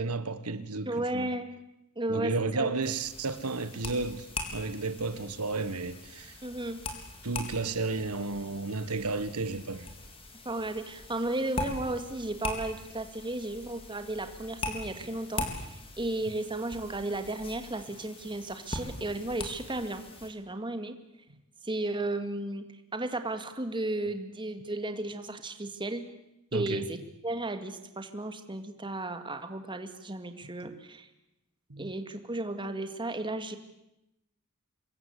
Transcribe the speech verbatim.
n'importe quel épisode que ouais. tu veux. Donc ouais, j'ai regardé certains épisodes avec des potes en soirée, mais mm-hmm. toute la série en, en intégralité, j'ai pas vu. Pas regardé. En vrai, de vrai, moi aussi, j'ai pas regardé toute la série. J'ai juste regardé la première saison il y a très longtemps. Et récemment, j'ai regardé la dernière, la septième qui vient de sortir. Et honnêtement, elle est super bien. Moi, j'ai vraiment aimé. C'est, euh... En fait, ça parle surtout de, de, de l'intelligence artificielle. Et okay. c'est super réaliste. Franchement, je t'invite à, à regarder si jamais tu veux. Et du coup, j'ai regardé ça. Et là, j'ai